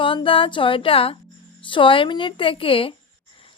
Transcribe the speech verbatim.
সন্ধ্যা ছয়টা ছয় মিনিট থেকে